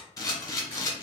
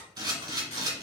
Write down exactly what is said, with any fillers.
(no speech)